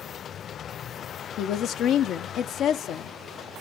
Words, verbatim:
He was a stranger. It says so.